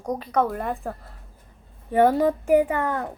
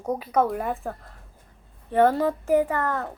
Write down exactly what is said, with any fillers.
고기가 올라왔어. 연어 떼다